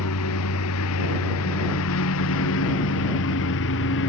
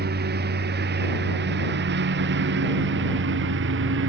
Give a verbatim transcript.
(no speech)